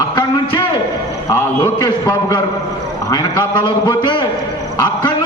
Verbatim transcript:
అక్కడి నుంచి ఆ లోకేష్ బాబు గారు ఆయన ఖాతాలోకి పోతే అక్కడి